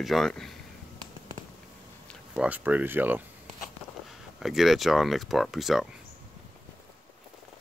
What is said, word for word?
joint before I spray this yellow. I get at y'all next part. Peace out.